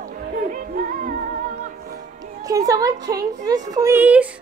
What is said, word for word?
Can someone change this, please?